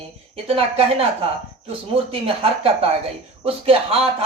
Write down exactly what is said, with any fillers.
इतना कहना था कि उस मूर्ति में हरकत आ गई, उसके हाथ